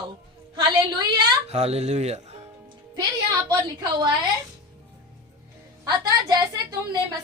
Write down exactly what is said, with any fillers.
Hallelujah hallelujah. फिर यहाँ पर लिखा हुआ है, अतः जैसे तुमने